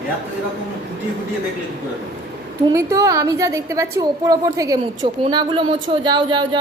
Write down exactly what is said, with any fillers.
তুমি তো আমি যা দেখতে পাচ্ছি ওপর ওপর থেকে মুছছো, কোনাগুলো মোছো, যাও যাও যাও।